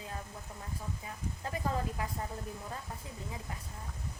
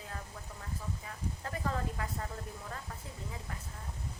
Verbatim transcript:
ya buat pemasoknya. Tapi kalau di pasar lebih murah pasti belinya di pasar.